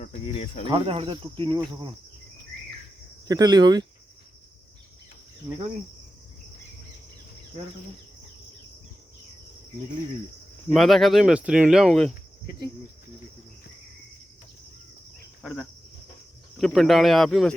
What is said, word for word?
ਟੁੱਟ ਗਈ ਰੇਸ ਵਾਲੀ। ਹਟ ਜਾ ਹਟ ਜਾ, ਟੁੱਟੀ ਨਹੀਂ ਹੋ ਸਕਣਾ। ਕਿ ਢਿੱਲੀ ਹੋ ਗਈ, ਨਿਕਲ ਗਈ ਯਾਰ, ਨਿਕਲੀ ਗਈ। ਮੈਂ ਤਾਂ ਕਿਹਾ ਤੁਸੀਂ ਮਿਸਤਰੀ ਨੂੰ ਲਿਆਓਗੇ। ਖਿੱਚੀ ਹਟ ਜਾ ਕਿ ਪਿੰਡਾਂ ਵਾਲੇ ਆਪ ਹੀ